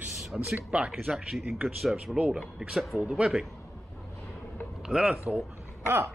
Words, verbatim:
and the seat back is actually in good serviceable order, except for the webbing. And then I thought, ah,